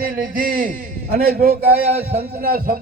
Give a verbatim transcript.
લીધી અને જો કાયા સંતના